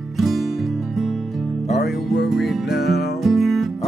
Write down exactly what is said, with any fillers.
Are you worried now?